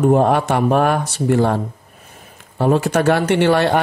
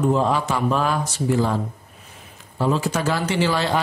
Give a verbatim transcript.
dua A tambah sembilan. Lalu kita ganti nilai A